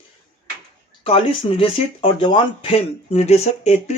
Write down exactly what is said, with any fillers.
कालिस निर्देशित और जवान फिल्म निर्देशक एच पी